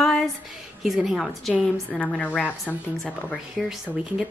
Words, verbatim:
guys. He's gonna hang out with James, and then I'm gonna wrap some things up over here so we can get